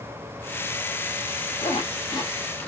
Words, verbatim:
(no speech)